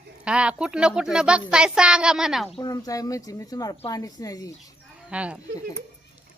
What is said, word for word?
हा कुठनं कुठनं बघताय सांगा म्हणाव. पूनमताई म्हणते मी तुम्हाला पाणीच नाही द्यायची. हा